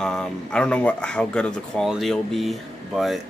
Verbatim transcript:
Um, I don't know what, how good of the quality will be, but